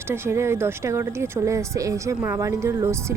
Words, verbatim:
কাজটা সেরে ওই দশটা এগারোটার দিকে চলে এসেছে। এসে মা বানিয়ে দিল লস্যি।